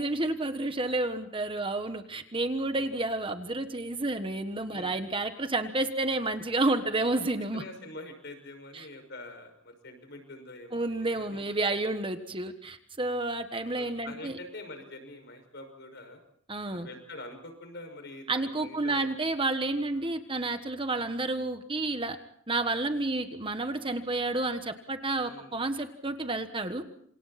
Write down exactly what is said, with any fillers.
నిమిషాలు, పది నిమిషాలే ఉంటారు. అవును. నేను గూడా ఇది ఆహ్, అబ్జర్వ్ చేశాను. ఏందో మరి ఆయన క్యారెక్టర్ చంపేస్తేనే మంచిగా ఉంటదేమో సినిమా. చంపేస్తేనే ఆ సినిమా హిట్ అయిద్దేమో అని ఒక మరి సెంటిమెంట్ ఉందో ఏమో తెలీదు ఉందేమో గానీ మేబీ అయ్యుండొచ్చు. సో, ఆ టైంలో సో, ఏంటంటే అదేంటంటే మరి జర్నీ మహేష్ బాబు గూడా ఆ! వెళ్తాడు. అనుకోకుండా మరి అనుకోకుండా తనకేందో అంటే వాళ్ళేంటంటే తను యాక్చువల్‌గా వాళ్ళందరూకి ఇలా నా వల్ల మీ మనవడు చనిపోయాడు అని చెప్పట ఒక హ్మ్. కాన్సెప్ట్ తోటి వెళ్తాడు.